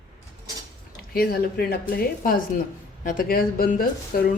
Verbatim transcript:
हे झालं फ्रेंड आपलं हे भाजणं. आता गॅस बंद करून